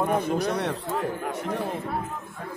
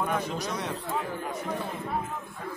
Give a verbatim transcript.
Nasce, non c'è merda.